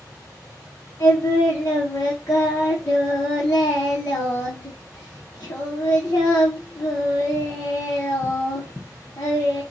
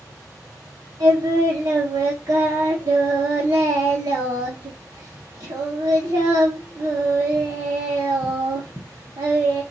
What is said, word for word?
Every